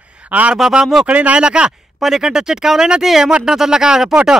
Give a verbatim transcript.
R बाबा मोकळी नाही लका पलीकडं चिटकावलंय ना ते मटणाचं लका फोटो